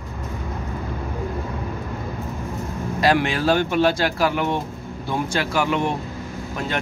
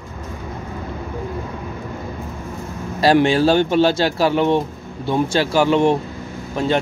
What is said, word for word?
ਇਹ ਮੇਲ ਦਾ ਵੀ ਪੱਲਾ ਚੈੱਕ ਕਰ ਲਵੋ, ਦੁਮ ਚੈੱਕ ਕਰ ਲਵੋ, ਪੰਜਾ